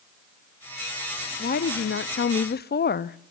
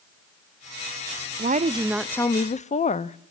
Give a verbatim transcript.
Why did you not tell me before?